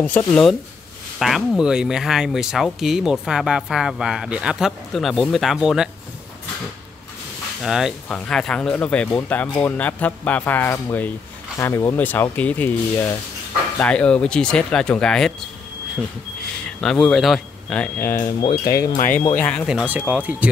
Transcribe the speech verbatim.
công suất lớn tám, mười, mười hai, mười sáu ki lô oát, một pha, ba pha và điện áp thấp tức là bốn mươi tám vôn đấy. Đấy, khoảng hai tháng nữa nó về bốn mươi tám vôn áp thấp ba pha mười hai, mười bốn, mười sáu ki lô oát thì đai ơ với chi xét ra chuồng gà hết. Nói vui vậy thôi. Đấy, mỗi cái máy mỗi hãng thì nó sẽ có thị trường